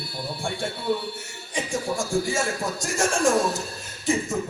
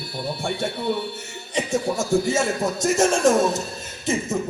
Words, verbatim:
বড় ভাইটাকে এত বড় দুনিয়ারে পৌঁছে জানালো, কিন্তু